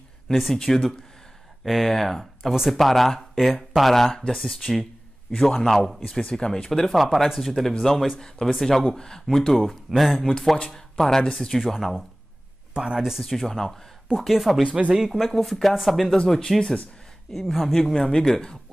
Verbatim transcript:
nesse sentido, é, a você parar é parar de assistir jornal, especificamente. Poderia falar parar de assistir televisão, mas talvez seja algo muito, né, muito forte. Parar de assistir jornal. Parar de assistir jornal. Por que, Fabrício? Mas aí como é que eu vou ficar sabendo das notícias? E, meu amigo, minha amiga,